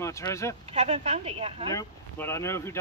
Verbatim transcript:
Montreza? Haven't found it yet, huh? Nope, but I know who does.